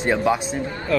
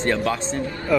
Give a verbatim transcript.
Yeah, Boston. Oh.